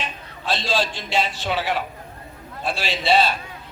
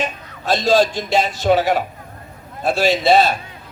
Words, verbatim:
Allu Arjun dance చూడగలం. అర్థమైందా?